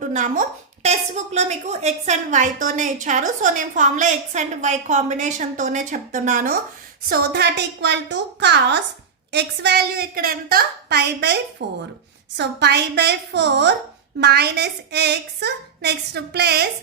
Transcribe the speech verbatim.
అనుకుంటున్నాము. టెక్స్ట్ బుక్లో మీకు ఎక్స్ అండ్ వైతోనే ఇచ్చారు. సో నేను ఫార్ములా ఎక్స్ అండ్ వై కాంబినేషన్తోనే చెప్తున్నాను. So that equal to cos X value ఇక్కడ ఎంత pi by four. So pi by four minus X next plus